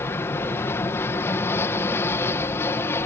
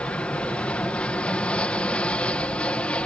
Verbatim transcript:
(no speech)